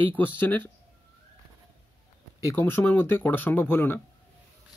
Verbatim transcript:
এই কোশ্চেনের এই কম সময়ের মধ্যে করা সম্ভব হলো না।